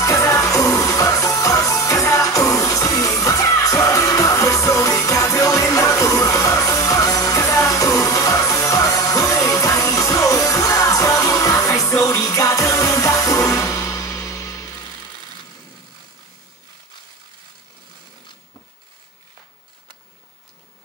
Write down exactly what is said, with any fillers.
(no speech)